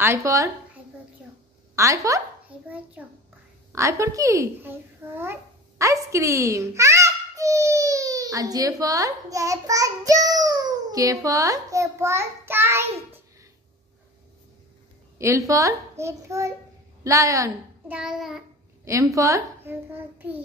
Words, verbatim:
I for I for I for কি? Ice cream. And J for K for L for lion. M for